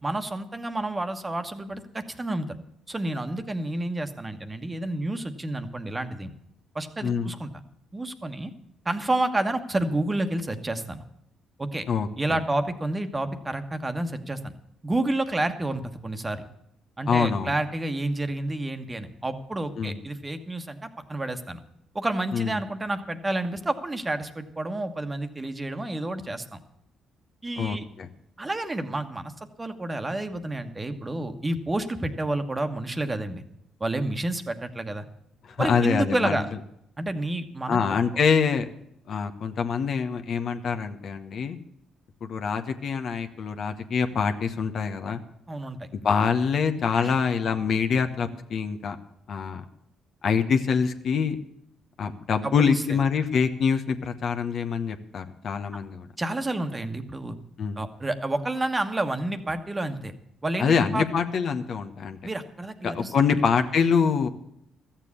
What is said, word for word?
మన సొంతంగా మనం వాట్సా వాట్సాప్‌లో పెడితే ఖచ్చితంగా నమ్ముతారు. సో, నేను అందుకని నేనేం చేస్తానంటేనండి ఏదైనా న్యూస్ వచ్చిందనుకోండి ఇలాంటిది. ఫస్ట్ అది హ్మ్. చూసుకుంటా. చూసుకొని కన్ఫర్మా కాదా అని ఒకసారి గూగుల్‌లోకెళ్ళి సెర్చ్ చేస్తాను. ఓకే. ఇలా ఓకే. టాపిక్ ఉంది. ఈ టాపిక్ కరెక్టా కాదా అని సెర్చ్ చేస్తాను. గూగుల్‌లో క్లారిటీ ఉంటది కొన్నిసార్లు. అంటే అవునవును. క్లారిటీగా ఏం జరిగింది? ఏంటి అని. అప్పుడు ఓకే. హ్మ్. ఇది ఫేక్ న్యూస్ అంటే ఆ పక్కన పడేస్తాను. ఒకవేళ మంచిదే హ్మ్. అనుకుంటే నాకు పెట్టాలనిపిస్తే అప్పుడు నేను స్టేటస్ పెట్టుకోవడమో, ఓ పది మందికి తెలియజేయడమో ఏదో ఒకటి చేస్తాం. ఈ ఓకే. అలాగేనండి మనకు మనస్తత్వాలు కూడా ఎలా అయిపోతున్నాయంటే ఇప్పుడు ఈ పోస్ట్‌లు పెట్టేవాళ్ళు కూడా మనుషులే కదండీ! వాళ్ళేం మిషన్స్ పెట్టట్లే కదా! మరి అదే. ఎందుకు అదే. ఇలాగా? వాళ్ళు అంటే నీ ఆ! మనకు అంటే ఆహ్, కొంతమంది ఏమ ఏమంటారంటే అండి, ఇప్పుడు రాజకీయ నాయకులు, రాజకీయ పార్టీస్ ఉంటాయి గదా! అవును. ఉంటాయి. వాళ్ళే చాలా ఇలా మీడియా క్లబ్స్‌కి ఇంకా ఆహ్, ఐటీ సెల్స్‌కి ఆహ్, డబ్బులిచ్చి డబ్బులిస్తే మరీ ఫేక్ న్యూస్‌ని ప్రచారం జేయమని జెప్తారు ఆ! చాలామంది గూడా. చాలా సార్లు ఉంటాయండి. ఇప్పుడు హ్మ్. ఆహ్, ర ఒకళ్ళనని అనలేం అన్ని పార్టీలు అంతే. అదే వాళ్ళేంటంటే పా అన్ని పార్టీలు అంతే ఉంటాయి. అంటే మీరక్కడి దాకా క ఇలా కొన్ని రిస్ట్రిక్ట్ కొన్ని పార్టీలు